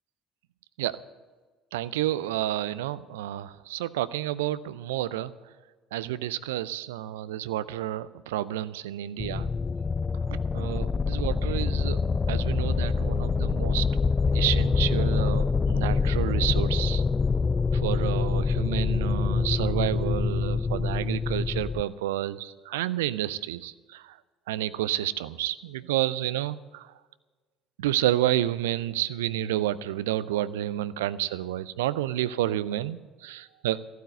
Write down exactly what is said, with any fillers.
Yeah, thank you. Uh, you know, uh, so talking about more, uh, as we discuss uh, this water problems in India. Uh, this water is, uh, as we know, that one of the most essential uh, natural resource for uh, human uh, survival, uh, for the agriculture purpose, and the industries and ecosystems. Because you know, to survive humans, we need a water. Without water, human can't survive. It's not only for human. Uh,